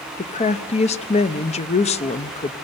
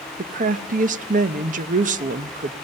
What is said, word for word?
The craftiest men in Jerusalem could